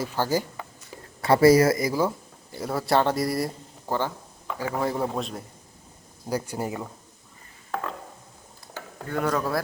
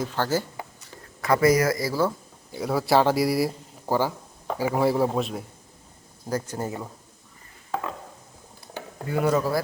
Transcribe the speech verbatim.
এই ফাঁকে খাপে এগুলো এগুলো হচ্ছে আটা দিয়ে দিয়ে করা, এরকম এগুলো বসবে। দেখছেন এইগুলো বিভিন্ন রকমের